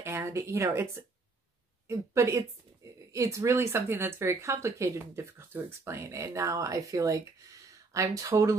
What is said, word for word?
And, you know, it's, but it's, it's really something that's very complicated and difficult to explain. And now I feel like I'm totally